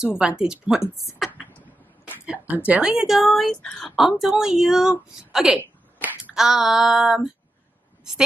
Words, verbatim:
two vantage points. I'm telling you guys, I'm telling you. Okay, um